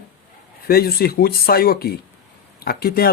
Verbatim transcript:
Fez o circuito e saiu aqui. Aqui tem a